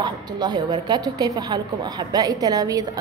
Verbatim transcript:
ورحمة الله وبركاته. كيف حالكم أحبائي تلاميذ